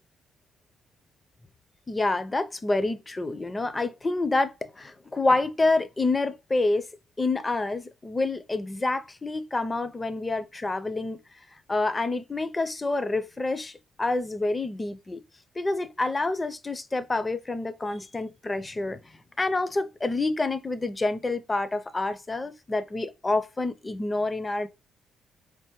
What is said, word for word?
Yeah, that's very true. You know, I think that quieter inner pace in us will exactly come out when we are traveling, uh, and it make us so refresh us very deeply because it allows us to step away from the constant pressure and also reconnect with the gentle part of ourselves that we often ignore in our